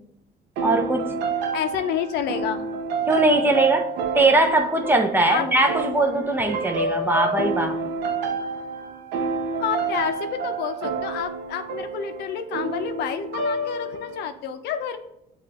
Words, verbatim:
और कुछ? ऐसा नहीं चलेगा। क्यों नहीं चलेगा? तेरा सब कुछ चलता है, मैं कुछ बोल दूं तो नहीं चलेगा। वाह भाई वाह। आप प्यार से भी तो बोल सकते हो। आप आप मेरे को लिटरली काम वाली वाइफ बना के रखना चाहते हो क्या घर?